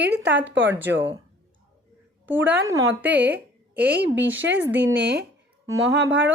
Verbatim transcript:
এর তাৎপর্য পুরাণ মতে এই বিশেষ দিনে মহাভারত